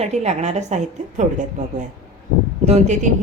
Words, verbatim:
साठी लागणारं साहित्य थोडक्यात बघूया. दोन ते तीन